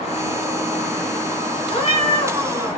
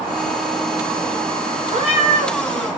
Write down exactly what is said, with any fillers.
(no speech)